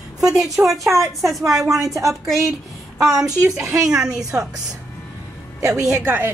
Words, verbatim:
for their chore charts. That's why I wanted to upgrade. Um, she used to hang on these hooks that we had gotten.